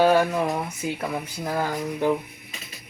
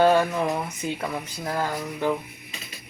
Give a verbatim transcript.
ano, si Kamamsina na lang daw.